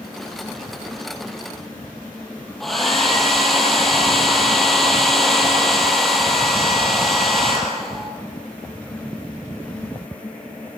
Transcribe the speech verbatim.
(no speech)